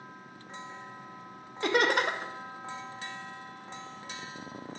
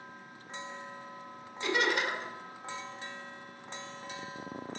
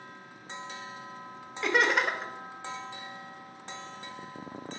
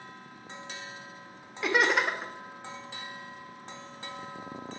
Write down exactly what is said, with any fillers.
(no speech)